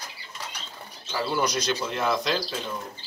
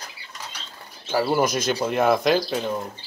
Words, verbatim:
Algunos sí se podía hacer, pero